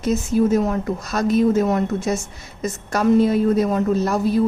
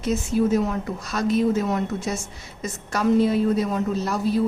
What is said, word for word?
kiss you, they want to hug you, they want to just just come near you, they want to love you.